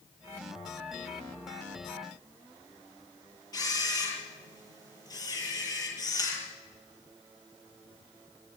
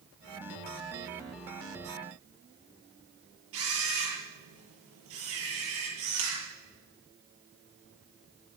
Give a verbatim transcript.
(no speech)